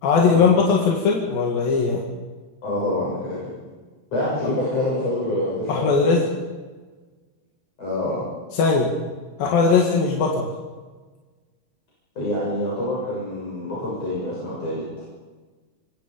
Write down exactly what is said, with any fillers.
عادل امام بطل في الفيلم ولا ايه يعني؟ اه طبعا يعني. لا مش عندك حاجة الفجر احمد نشرة. رزق. اه ثانية. احمد رزق مش بطل. يعني يعتبر كان بطل تاني مثلا أو تالت.